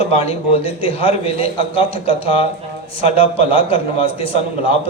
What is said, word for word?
ਬਾਣੀ ਬੋਲਦੇ ਤੇ ਹਰ ਵੇਲੇ ਅਕਥ ਕਥਾ ਸਾਡਾ ਭਲਾ ਕਰਨ ਵਾਸਤੇ ਸਾਨੂੰ ਮਿਲਾਪ